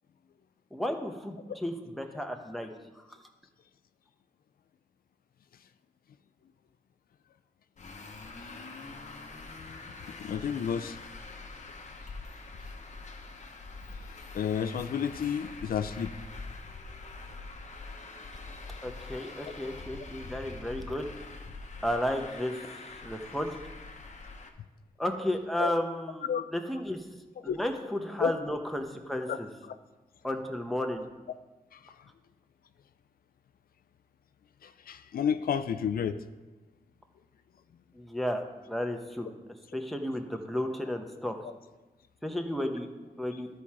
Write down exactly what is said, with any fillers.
Why do food taste better at night? I think because uh, responsibility is asleep. Okay, okay, okay, okay. That is very good. I like this response. Okay, um, the thing is, night food has no consequences until morning. Money comes with regret. Yeah, that is true. Especially with the bloating and stuff. Especially when you when you